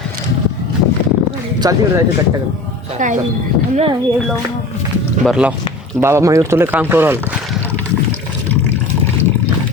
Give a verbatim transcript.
चालते जायचं बरं लाव बाबा मग तुला काम करू आलं